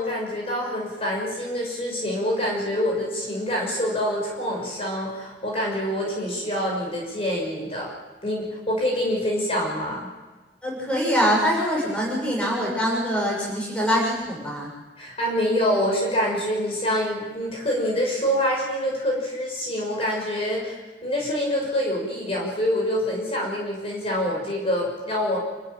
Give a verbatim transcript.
感觉到很烦心的事情，我感觉我的情感受到了创伤，我感觉我挺需要你的建议的，你我可以给你分享吗？呃，可以啊，发生了什么？你可以拿我当那个情绪的垃圾桶吧。哎，没有，我是感觉你像你特你的说话声音就特知性，我感觉你的声音就特有力量，所以我就很想跟你分享我这个让我